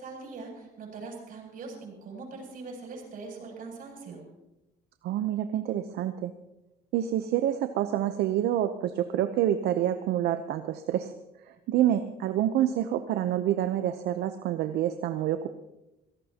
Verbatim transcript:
al día, notarás cambios en cómo percibes el estrés o el cansancio. Oh, mira qué interesante. Y si hiciera esa pausa más seguido, pues yo creo que evitaría acumular tanto estrés. Dime, ¿algún consejo para no olvidarme de hacerlas cuando el día está muy ocupado?